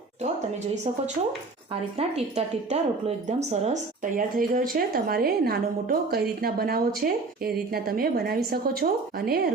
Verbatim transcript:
તો તમે જોઈ શકો છો આ રીતના ટીપતા ટીપતા રોટલો એકદમ સરસ તૈયાર થઈ ગયો છે. તમારે નાનો મોટો કઈ રીતના બનાવવો છે એ રીતના તમે બનાવી શકો છો અને